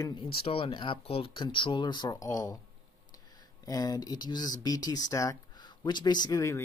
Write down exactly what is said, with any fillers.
install an app called Controller for All, and it uses B T Stack, which basically